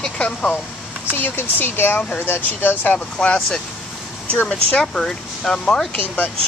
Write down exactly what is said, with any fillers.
You come home. See, you can see down her that she does have a classic German Shepherd uh, marking, but